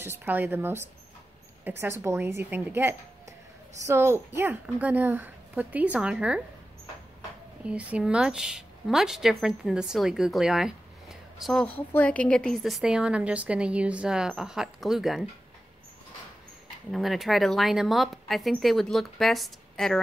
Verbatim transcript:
It's probably the most accessible and easy thing to get. So yeah, I'm gonna put these on her. You see much, much different than the Silly Googly Eye. So hopefully I can get these to stay on. I'm just gonna use a, a hot glue gun. And I'm gonna try to line them up. I think they would look best at around